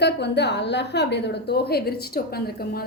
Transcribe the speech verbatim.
peacock வந்து அழகாக அப்படி அதோட தோகையை விரிச்சிட்டு உட்காந்துருக்க மாதிரி